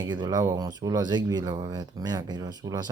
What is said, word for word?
કીધું લાવો હું ચૂલો જગવી લઉં. હવે તો મેં કર્યો ચૂલો